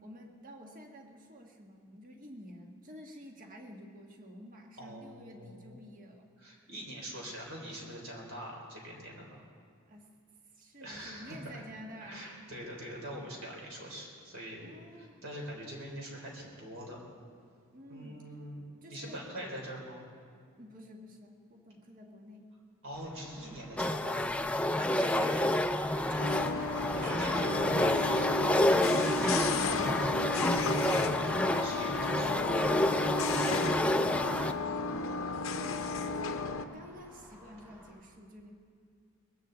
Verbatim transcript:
我们，但我现在在读硕士嘛，我们就是一年，真的是一眨眼就过去了，我们马上六月底就毕业了。一年硕士啊？那你是不是加拿大这边念的呢？啊，是的，你也在加拿大。对的，对的，但我们是两年硕士，所以，但是感觉这边念硕士还挺多的。嗯，你是本科也在这儿吗？不是不是，我本科在国内。哦，你是一年的。